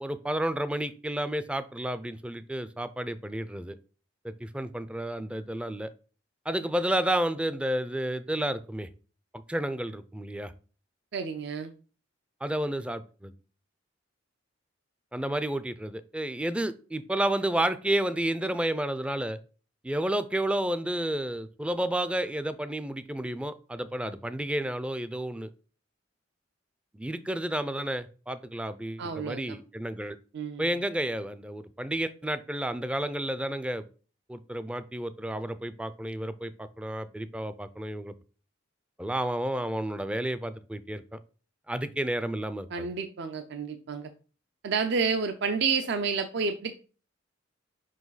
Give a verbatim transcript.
ஒரு பதினொன்றரை மணிக்கு எல்லாமே சாப்ட்றலாம் அப்டின்னு சொல்லிட்டு சாப்பாடே பண்ணிடுறது. இந்த டிஃபன் பண்ற அந்த இதெல்லாம் இல்ல. அதுக்கு பதிலா தான் வந்து இந்த இது இதெல்லாம் இருக்குமே, பக்ஷணங்கள் இருக்கும் இல்லையா? சரிங்க. அத வந்து சாப்ட்றது. அந்த மாரி ஓட்டிட்றது. எ எது இப்பலாம் வந்து வாழ்க்கையே வந்து இயந்திரமயமானதுனால, எவ்வளோக்கு எவ்வளோ வந்து சுலபமாக எத பண்ணி முடிக்க முடியுமோ, அத பண்ண அது பண்டிகைனாலோ ஏதோ ஒண்ணு. இருக்கிறது நாம தானே, பார்த்துக்கலாம் அப்டின்ற மாரி அவ்வளோதான். எண்ணங்கள். இப்ப ம். எங்கங்க அந்த ஒரு பண்டிகை நாட்கள்ல அந்த காலங்கள்ல தானங்க ஒருத்தர மாத்தி ஒருத்தர் அவர போய் பார்க்கணும், இவர போய் பார்க்கணும், பெரியப்பாவ பார்க்கணும், இவங்கள இப்பலாம் அவன் அவன் அவனோட வேலைய பார்த்துட்டு போயிட்டே இருக்கான். அதுக்கே நேரம் இல்லாம இருக்காங்க. கண்டிப்பாங்க, கண்டிப்பாங்க. அதாவது ஒரு பண்டிகை சமையல் அப்போ எப்படி